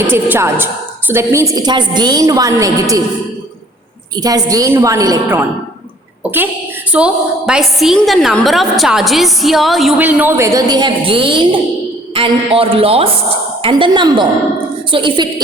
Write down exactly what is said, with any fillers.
negative charge. So that means it has gained one negative. It has gained one electron. Okay. So by seeing the number of charges here, you will know whether they have gained and or lost and the number. So if it